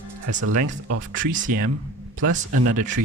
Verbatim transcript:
has a length of three centimeters plus another three